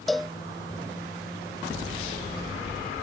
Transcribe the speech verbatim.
(no speech)